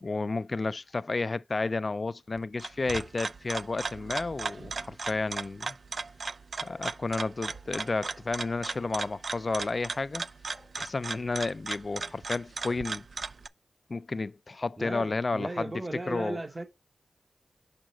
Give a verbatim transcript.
وممكن لو شفتها في أي حتة عادي أنا واثق إن هي ما تجيش فيها، يتلعب فيها بوقت ما وحرفيا أكون أنا ضد ضعت، فاهم؟ إن أنا أشيلهم على محفظة ولا أي حاجة أحسن من إن أنا بيبقوا حرفيا في كوين ممكن يتحط هنا لا ولا هنا ولا لا يا حد بابا، لا لا يفتكره. لا سك